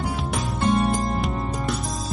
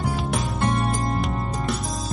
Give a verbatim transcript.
(no speech)